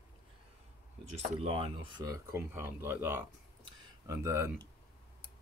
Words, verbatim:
just a line of uh, compound like that, and then